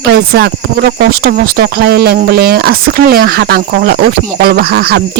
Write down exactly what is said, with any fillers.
paijak puro kosto mosto khlai leng bole aswk khlai leng hatang koklai uf mokol baha habdi.